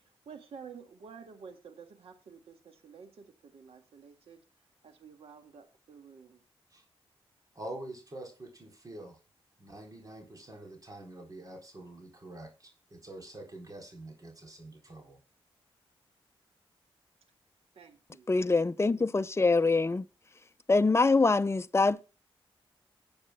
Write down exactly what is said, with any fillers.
We're sharing word of wisdom. Doesn't have to be business related, it could be life related, as we round up the room. Always trust what you feel. ninety-nine percent of the time it'll be absolutely correct. It's our second guessing that gets us into trouble. Thank you. Brilliant. Thank you for sharing. And my one is that